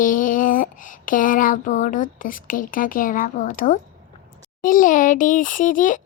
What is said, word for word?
കയറാൻ പോണു, നിസ്കരിക്കാൻ കയറാൻ പോന്നു. ലേഡീസിന്